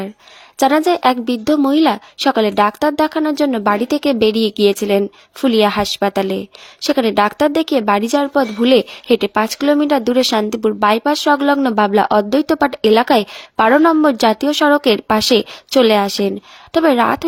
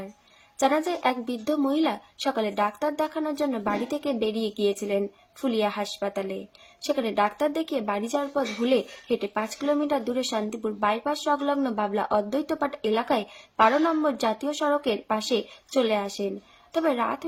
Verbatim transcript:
জানা যায় এক বৃদ্ধ মহিলা সকালে ডাক্তার দেখানোর জন্য বাড়ি থেকে বেরিয়ে গিয়েছিলেন ফুলিয়া হাসপাতালে। সেখানে ডাক্তার দেখিয়ে বাড়ি যাওয়ার পথ ভুলে হেঁটে পাঁচ কিলোমিটার দূরে শান্তিপুর বাইপাস সংলগ্ন বাবলা অদ্বৈতপাট এলাকায় বারো নম্বর জাতীয় সড়কের পাশে চলে আসেন। তবে রাত